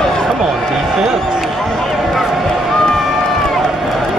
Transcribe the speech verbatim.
Come on, defense.